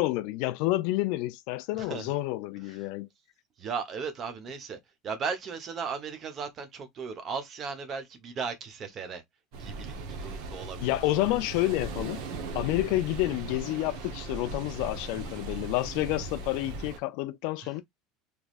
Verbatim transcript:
olur. Yapılabilir istersen ama zor olur gibi yani. Ya evet abi neyse. Ya belki mesela Amerika zaten çok doyur. Asya hani belki bir dahaki sefere gibilik bir durumda olabilir. Ya o zaman şöyle yapalım. Amerika'ya gidelim. Gezi yaptık işte, rotamız da aşağı yukarı belli. Las Vegas'ta parayı ikiye katladıktan sonra